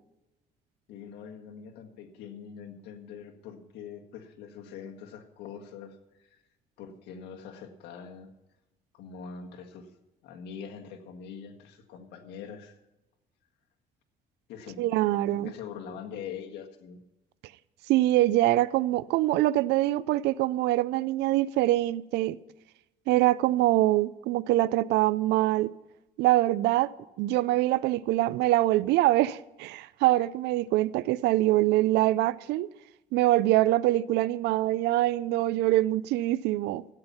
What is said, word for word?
Y no es la niña tan pequeña y no entender por qué pues le suceden todas esas cosas, por qué no es aceptada como entre sus amigas, entre comillas, entre sus compañeras, que siempre que Claro. se burlaban de ella, sí. Sí, ella era como, como lo que te digo, porque como era una niña diferente, era como, como que la trataban mal. La verdad, yo me vi la película, me la volví a ver. Ahora que me di cuenta que salió el live action, me volví a ver la película animada y ay, no, lloré muchísimo.